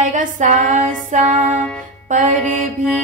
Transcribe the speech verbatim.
सा सा पर भी